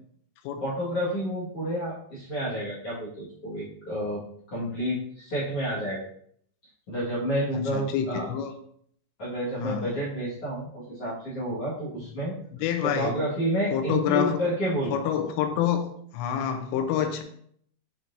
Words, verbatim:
Photography वो पूरे आ- इसमें आ जाएगा, क्या बोलते हैं उसको, एक कंप्लीट सेट में आ जाएगा। मतलब जब मैं लूंगा अच्छा उस ठीक है आ, तो। अगर जब मैं हाँ बजट भेजता हूँ उस हिसाब से जो होगा तो उसमें देख भाई, फोटोग्राफी में फोटोग्राफ, इंक्लूड करके बोलूंगा। फोटो फोटो हाँ फोटो अच्छा